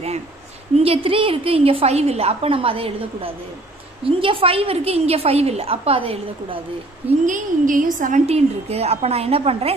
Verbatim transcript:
இங்கே த்ரீ இருக்குது, இங்கே ஃபைவ் இல்லை, அப்போ நம்ம அதை எழுதக்கூடாது. இங்கே ஃபைவ் இருக்குது, இங்கே ஃபைவ் இல்லை, அப்போ அதை எழுதக்கூடாது. இங்கேயும் இங்கேயும் செவன்டீன் இருக்குது, அப்போ நான் என்ன பண்ணுறேன்,